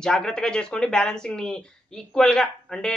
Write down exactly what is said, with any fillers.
జాగ్రత్తగా చేసుకోండి. బ్యాలెన్సింగ్ ని ఈక్వల్ గా అంటే